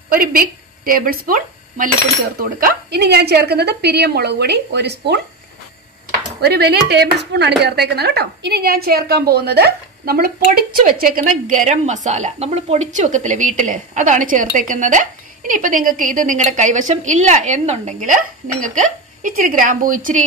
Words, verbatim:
ഒരു big table spoon മല്ലിപ്പൊടി ചേർത്ത് കൊടുക്കാം. ഇനി ഞാൻ ചേർക്കുന്നത് പിരിയം മുളക് പൊടി ഒരു സ്പൂൺ. ഒരു വലിയ ടേബിൾ സ്പൂൺ ആണ് ചേർത്തേക്കുന്നത് കേട്ടോ. ഇനി ഞാൻ ചേർക്കാൻ പോകുന്നത് നമ്മൾ പൊടിച്ചു വെച്ചേക്കുന്ന ഗരം മസാല. നമ്മൾ പൊടിച്ചു വെക്കത്തില്ലേ വീട്ടില്, അതാണ് ചേർത്തേക്കുന്നത്. ഇനിയിപ്പോ നിങ്ങൾക്ക് ഇത് നിങ്ങളുടെ കൈവശം ഇല്ല എന്നുണ്ടെങ്കിൽ നിങ്ങൾക്ക് ഇച്ചിരി ഗ്രാമ്പൂ, ഇച്ചിരി